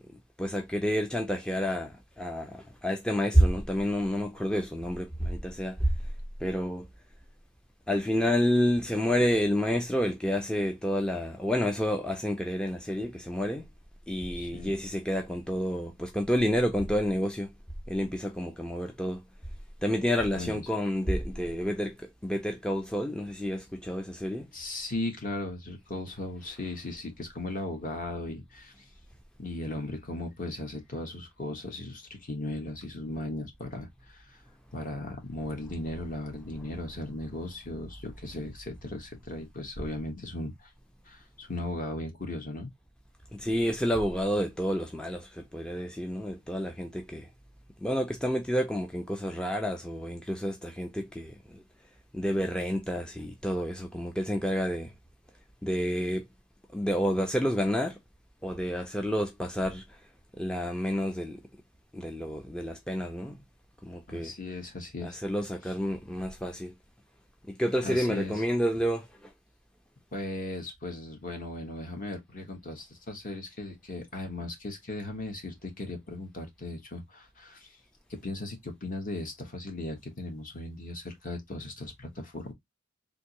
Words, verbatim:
pues a querer chantajear a, a, a este maestro, ¿no? También no, no me acuerdo de su nombre, maldita sea, pero al final se muere el maestro, el que hace toda la... Bueno, eso hacen creer en la serie, que se muere, y sí. Jesse se queda con todo, pues con todo el dinero, con todo el negocio. Él empieza como que a mover todo. También tiene relación sí. con de, de Better, Better Call Saul, no sé si has escuchado esa serie. Sí, claro, Better Call Saul, sí, sí, sí, que es como el abogado y, y el hombre como pues hace todas sus cosas y sus triquiñuelas y sus mañas para, para mover el dinero, lavar el dinero, hacer negocios, yo qué sé, etcétera, etcétera. Y pues obviamente es un, es un abogado bien curioso, ¿no? Sí, es el abogado de todos los malos, se podría decir, ¿no? De toda la gente que, bueno, que está metida como que en cosas raras o incluso hasta gente que debe rentas y todo eso, como que él se encarga de, de, de o de hacerlos ganar o de hacerlos pasar la menos del, de, lo, de las penas, ¿no? Como que así es, así es. Hacerlos sacar m- más fácil. ¿Y qué otra serie Así me es. recomiendas, Leo? Pues, pues bueno, bueno, déjame ver, porque con todas estas series que, que además que es que déjame decirte y quería preguntarte, de hecho, ¿qué piensas y qué opinas de esta facilidad que tenemos hoy en día acerca de todas estas plataformas?